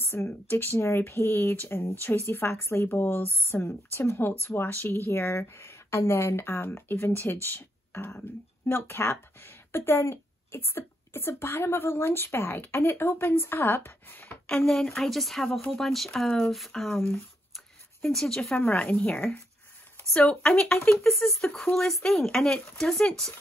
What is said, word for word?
some dictionary page and Tracy Fox labels, some Tim Holtz washi here, and then um, a vintage um, milk cap. But then it's the it's a bottom of a lunch bag, and it opens up, and then I just have a whole bunch of um, vintage ephemera in here. So, I mean, I think this is the coolest thing, and it doesn't